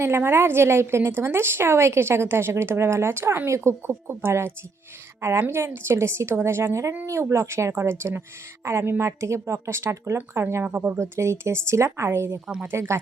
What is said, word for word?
আমার আর যে লাইফ লাইনে তোমাদের সবাইকে স্বাগত। আশা করি তোমরা ভালো আছো, আমিও খুব খুব খুব ভালো আছি। আর আমি জানতে চলে এসেছি তোমাদের সঙ্গে একটা নিউ ব্লগ শেয়ার করার জন্য। আর আমি মাঠ থেকে ব্লগটা স্টার্ট করলাম কারণ জামা কাপড় রোদ্রে দিতে এসেছিলাম। আর এই দেখো আমাদের গাছ